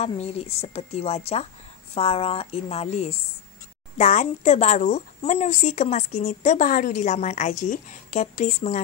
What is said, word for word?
mirip seperti wajah Farah Inalis. Dan terbaru, menerusi kemas kini terbaru di laman I G, Caprice mengaku